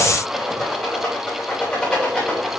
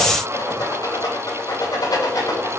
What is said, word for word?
(no speech)